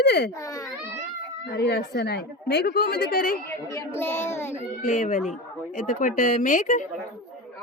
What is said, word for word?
හරි ලස්සනයි. මේක කොහොමද කරේ? ක්ලේවලි. එතකොට මේක